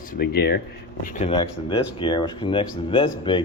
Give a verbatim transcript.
to the gear, which connects to this gear, which connects to this big